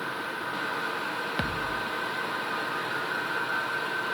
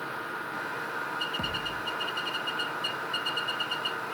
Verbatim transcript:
(no speech)